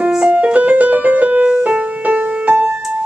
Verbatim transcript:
(no speech)